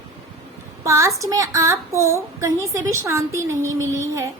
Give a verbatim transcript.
past में आपको कहीं से भी शांति नहीं मिली है,